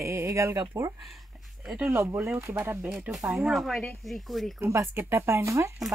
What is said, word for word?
এগাল কাপোৰ এটো লবলে কিবা এটা বেটো পায় না হয় দে ৰিকু ৰিকু বাস্কেটটা পায় নহয়